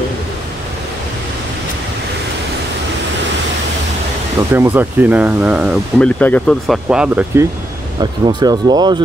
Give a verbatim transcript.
Então temos aqui, né, né, como ele pega toda essa quadra aqui, aqui vão ser as lojas.